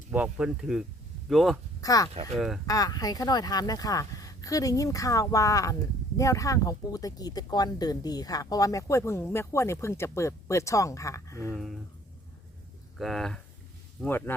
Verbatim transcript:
บอกเพิ่นถือโยค่ะเอออ่ะให้ข้าน้อยถามนะคะคือได้ยินข่าวว่าแนวทางของปูตะกี้ตะกอนเดินดีค่ะเพราะว่าแม่ขั้วเพิ่งแม่ขั้วเนี่ยเพิ่งจะเปิดเปิดช่องค่ะอืมก็งวด